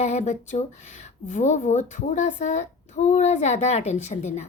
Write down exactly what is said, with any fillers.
है बच्चों, वो वो थोड़ा सा थोड़ा ज़्यादा अटेंशन देना।